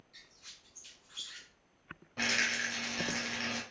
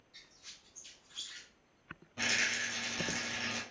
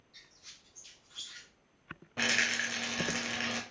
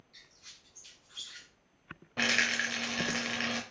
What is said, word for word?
(no speech)